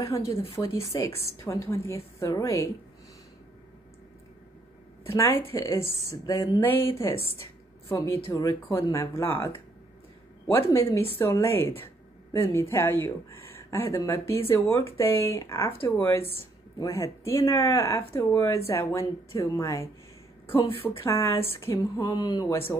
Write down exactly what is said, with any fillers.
five hundred forty-six, twenty twenty-three. Tonight is the latest for me to record my vlog. What made me so late? Let me tell you. I had my busy work day. Afterwards, we had dinner. Afterwards, I went to my Kung Fu class, came home, was